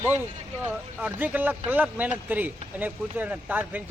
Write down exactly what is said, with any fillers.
બહુ અડધી કલાક કલાક મહેનત કરી અને કૂતરાને તાર ફેંસી